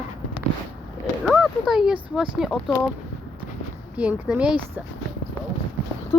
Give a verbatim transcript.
No a tutaj jest właśnie oto piękne miejsce.